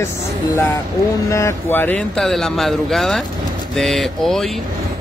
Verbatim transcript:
Es la una cuarenta de la madrugada de hoy,